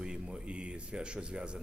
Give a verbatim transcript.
і все, що зв'язане